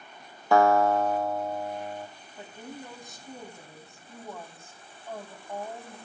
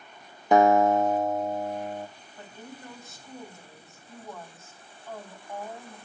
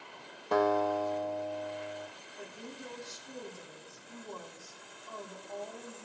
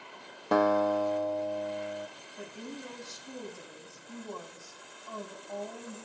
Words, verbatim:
But in those school days he was, of all